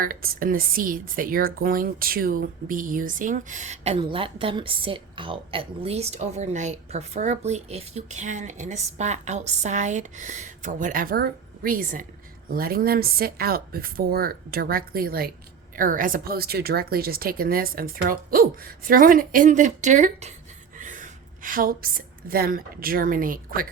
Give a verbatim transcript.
parts and the seeds that you're going to be using, and let them sit out at least overnight, preferably if you can in a spot outside. For whatever reason, letting them sit out before directly like or as opposed to directly just taking this and throw ooh throwing it in the dirt helps them germinate quicker.